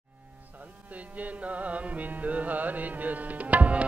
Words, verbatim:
संत जना मिल हर जस